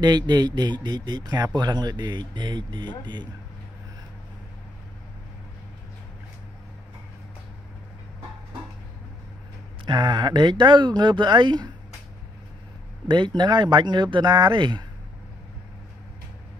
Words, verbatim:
đi đi đi đi đi ngà po lăng nữa đi đi đi đi à để đâu ngợp từ ấy để nó ngay bạch ngợp từ na đi